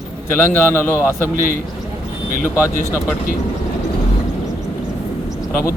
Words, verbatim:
తెలంగాణలో assembly bill pass చేసినప్పటికీ ప్రభుత్వం